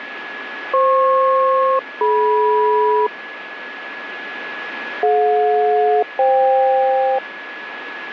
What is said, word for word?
(no speech)